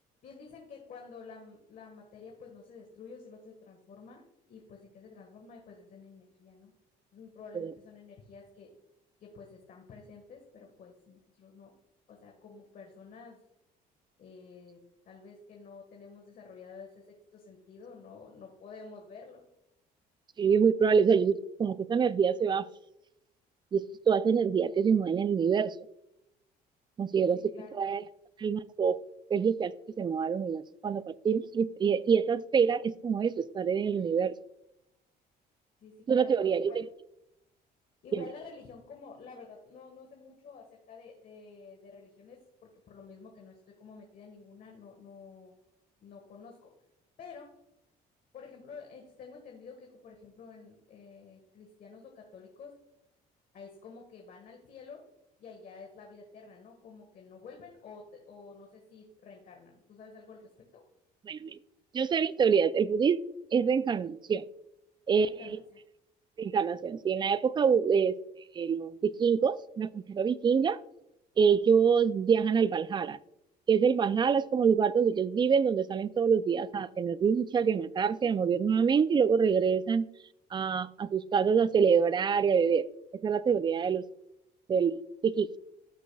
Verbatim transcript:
Bien dicen que cuando la, la materia pues no se destruye, solo se transforma, y pues en qué se transforma, y pues es en energía, ¿no? Entonces, probablemente son energías que, que pues están presentes, pero pues nosotros no, o sea, como personas, eh, tal vez que no tenemos desarrollado ese sexto sentido, no, no podemos verlo. Sí, muy probable, o sea, yo, como que esta energía se va, y esto es toda esa energía que se mueve en el universo. Considero así que trae almas o es lo que hace que se mueva el universo cuando partimos, y, y, y esa espera es como eso, estar en el universo. Sí, sí, es una teoría. Yo tengo... Igual la religión, como la verdad no, no sé mucho acerca de, de, de religiones, porque por lo mismo que no estoy como metida en ninguna, no, no, no conozco. Pero, por ejemplo, tengo entendido que, por ejemplo, en eh, cristianos o católicos, es como que van al cielo y allá es la vida eterna, ¿no? Como que no vuelven o, o no sé si reencarnan. ¿Tú sabes algo al respecto? Bueno, mira, yo sé mi teoría. El budismo es reencarnación. Eh, reencarnación. Sí, en la época eh, eh, los vikingos, la cultura vikinga, ellos viajan al Valhalla. Que es el Valhalla, es como el lugar donde ellos viven, donde salen todos los días a tener luchas, a matarse, a morir nuevamente, y luego regresan a, a sus casas a celebrar y a beber. Esa es la teoría de los del vikingos.